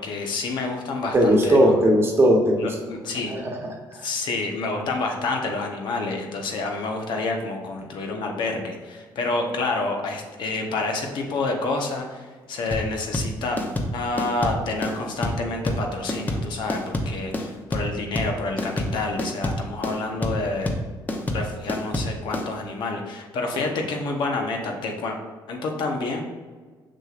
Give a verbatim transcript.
Que sí me gustan ¿Te bastante gustó? los, ¿Te gustó? ¿Te lo- gustó? sí, sí, me gustan bastante los animales, entonces a mí me gustaría como construir un albergue, pero claro, este, eh, para ese tipo de cosas se necesita ah, tener constantemente patrocinio, tú sabes, porque por el dinero, por el capital, o sea, estamos hablando de refugiar no sé cuántos animales, pero fíjate que es muy buena meta, te cuento también